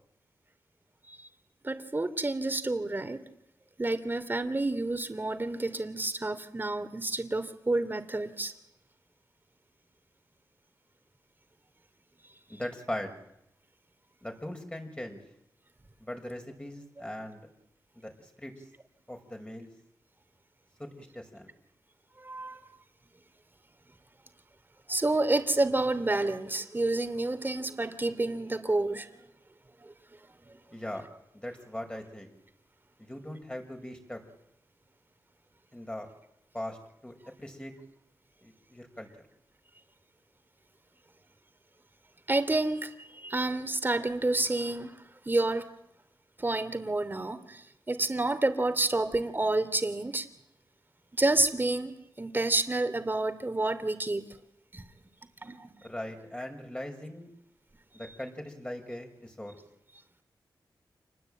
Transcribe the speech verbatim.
But food changes too, right? Like my family use modern kitchen stuff now instead of old methods. That's fine. The tools can change, but the recipes and the spirits of the meals should stay same. So it's about balance, using new things but keeping the core. Yeah, that's what I think. You don't have to be stuck in the past to appreciate y- your culture. I think I'm starting to see your point more now. It's not about stopping all change, just being intentional about what we keep. Right, and realizing the culture is like a resource.